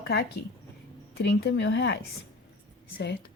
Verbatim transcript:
colocar aqui trinta mil reais, certo?